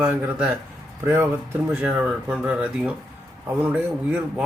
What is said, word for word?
பிரயோகம் திரும்ப பண்ணுறார் அதிகம். அவனுடைய உயிர்